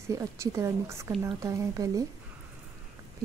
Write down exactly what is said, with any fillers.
इसे अच्छी तरह मिक्स करना होता है पहले।